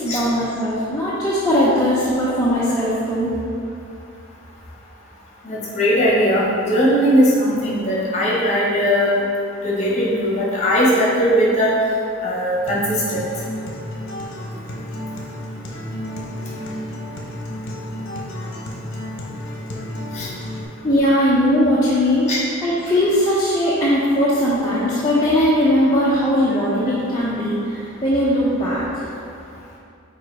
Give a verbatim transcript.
boundaries, not just for others, but for myself too. That's great idea. Journaling is something that I tried uh, to get into, but I struggle with the uh, consistency. Yeah, I know what you mean. It feels such a- an effort sometimes, but then I remember how rewarding it can be when you look back.